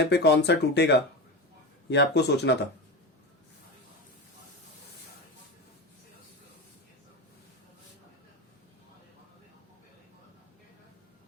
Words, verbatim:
पे कौन सा टूटेगा ये आपको सोचना था।